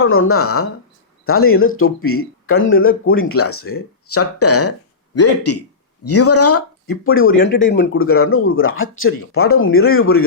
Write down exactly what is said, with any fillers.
காரணம்னா தலையில் தொப்பி, கண்ணில் கூலிங் கிளாஸு, சட்டை, வேட்டி. இவரா இப்படி ஒரு என்டர்டெயின்மெண்ட் கொடுக்குறாருன்னு ஒரு ஆச்சரியம். படம் நிறைவு பெறுகிறது.